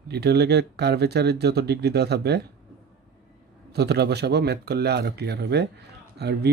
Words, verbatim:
Detail লেগে কার্ভেচারের যত degree দেওয়া থাকবে ততটা বসাবো, ম্যাথ করলে আরও ক্লিয়ার হবে। আর